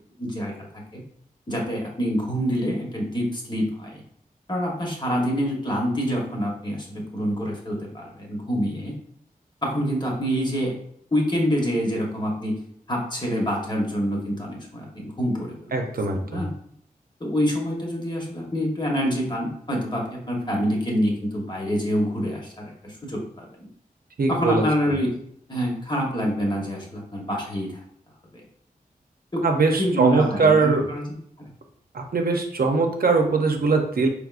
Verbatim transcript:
জায়গা থাকে, যাতে আপনি ঘুম দিলে একটা ডিপ স্লিপ হয়। কারণ আপনার সারাদিনের ক্লান্তি যখন আপনি আসলে পূরণ করে ফেলতে পারবেন ঘুমিয়ে, তখন কিন্তু আপনি এই যে উইকেন্ডে যেয়ে যেরকম আপনি হাঁপ ছেড়ে বাঁচার জন্য কিন্তু অনেক সময় আপনি ঘুম পড়ে একদম, ফেলতেছেন, একদম। না? তো ওই সময়টা যদি আসলে আপনি একটু এনার্জি পান, হয়তোবা আপনি আপনার ফ্যামিলিকে নিয়ে কিন্তু বাইরে যেয়েও ঘুরে আসার একটা সুযোগ পাবেন। ঠিক তখন আপনার আর বলেছেন। ওই হ্যাঁ, খারাপ লাগবে না যে আসলে আপনার বাসায়ই থাকতে হবে। তো না বেশ কি মনে হয় চমৎকার! এভাবে করা যেতে পারে? আপনি বেশ চমৎকার উপদেশগুলা দি